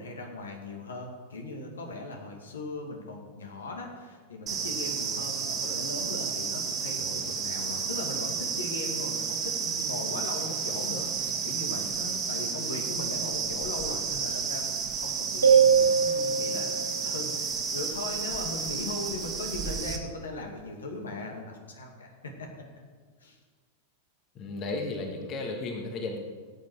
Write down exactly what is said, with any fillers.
hay ra ngoài nhiều hơn, kiểu như, có vẻ là hồi xưa mình còn nhỏ đó, thì mình thích chơi game nhiều hơn, nhưng mà có vẻ lớn lên thì nó thay đổi phần nào rồi. Tức là mình vẫn thích chơi game nhưng mà mình không thích ngồi quá lâu trong một chỗ nữa, kiểu như vậy đó. Tại vì công việc của mình đã ngồi một chỗ lâu rồi nên là thật ra không còn chơi game nhiều. Mình nghĩ là, ừ, được thôi, nếu mà mình nghỉ hưu thì mình có nhiều thời gian mình có thể làm được nhiều thứ mà, nên là không sao cả. Ừm, đấy thì là những cái lời khuyên mình có thể dành